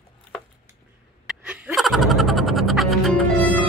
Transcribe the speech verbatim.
(no speech)